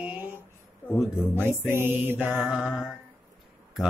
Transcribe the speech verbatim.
புதுமை செய்தார்.